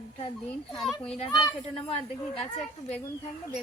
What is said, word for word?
দিন আর পুঁইডাটাও কেটে নেবো। আর দেখি গাছে একটু বেগুন থাকলে